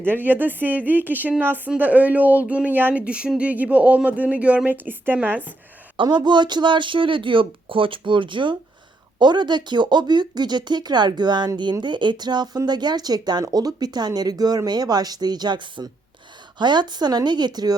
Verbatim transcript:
ya da sevdiği kişinin aslında öyle olduğunu, yani düşündüğü gibi olmadığını görmek istemez. Ama bu açılar şöyle diyor Koç burcu. Oradaki o büyük güce tekrar güvendiğinde etrafında gerçekten olup bitenleri görmeye başlayacaksın. Hayat sana ne getiriyor